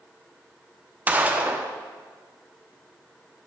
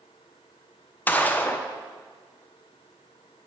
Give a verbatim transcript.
(no speech)